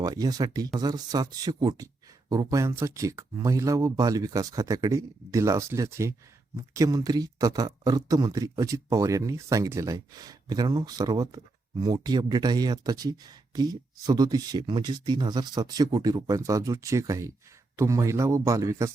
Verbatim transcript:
यासाठी हजार सातशे कोटी रुपयांचा चेक महिला व बाल विकास खात्याकडे दिला असल्याचे मुख्यमंत्री तथा अर्थमंत्री अजित पवार यांनी सांगितलेलं आहे. मित्रांनो, सर्वात मोठी अपडेट आहे आताची की सदोतीसशे म्हणजेच तीन हजार सातशे कोटी रुपयांचा जो चेक आहे तो महिला व बाल विकास